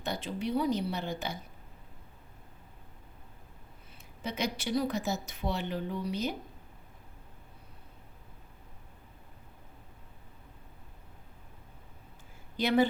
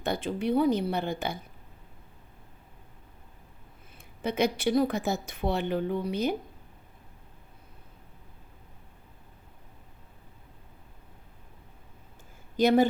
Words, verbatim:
ጣጩ ቢሆን ይመረጣል በቀጭኑ ከታትፈዋለሁ ሎሚን የምር